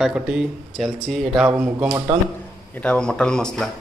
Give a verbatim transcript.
कटाकटी चलती। एटा हम मुग मटन, एटा हम मटन मसला।